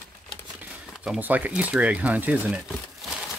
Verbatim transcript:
It's almost like an Easter egg hunt, isn't it?